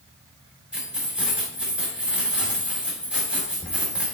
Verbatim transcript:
(no speech)